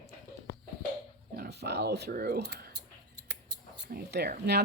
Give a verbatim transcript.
I'm gonna follow through right there. Now